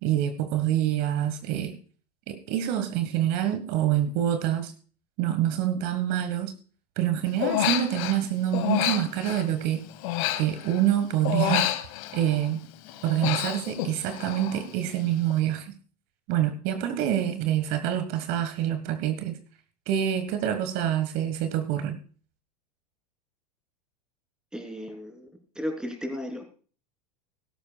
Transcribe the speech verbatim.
eh, de pocos días. Eh, eh, esos en general o en cuotas no, no son tan malos, pero en general siempre termina siendo mucho más caro de lo que eh, uno podría eh, organizarse exactamente ese mismo viaje. Bueno, y aparte de, de sacar los pasajes, los paquetes, ¿qué, qué otra cosa se, se te ocurre? Eh, Creo que el tema de los